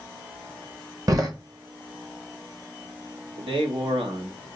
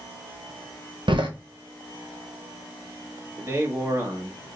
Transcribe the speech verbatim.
The day wore on.